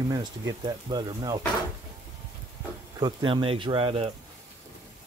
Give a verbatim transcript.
minutes to get that butter melted. Cook them eggs right up.